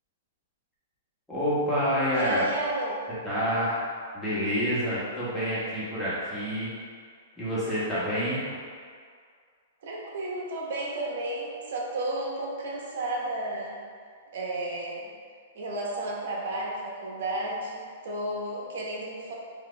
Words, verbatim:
Opa, Yara, Léo, você tá beleza? Tô bem aqui por aqui. E você tá bem? tranquilo, tô bem também. Só tô um pouco cansada, é, em relação a trabalho, faculdade. Tô querendo